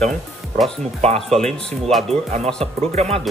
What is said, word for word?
Então, próximo passo, além do simulador, a nossa programadora.